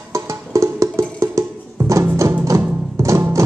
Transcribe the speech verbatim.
(no speech)